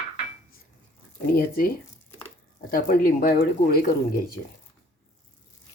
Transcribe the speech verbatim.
आणि याचे आता आपण लिंबा एवढे गोळे करून घ्यायचे.